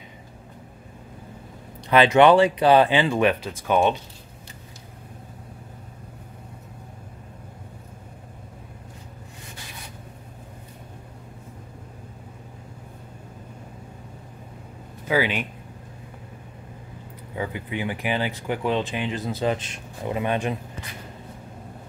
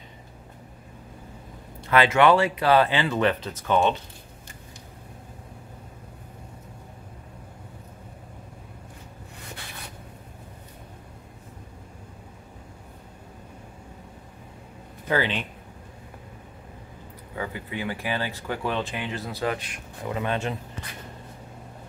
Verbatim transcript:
Hydraulic uh, end lift, it's called. Very neat. Perfect for you mechanics, quick oil changes and such, I would imagine.